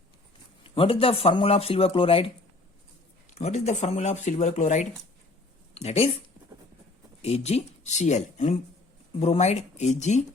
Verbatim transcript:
What is the formula of silver chloride? What is the formula of silver chloride? That is A G C L. And bromide A G